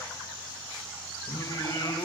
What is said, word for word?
(no speech)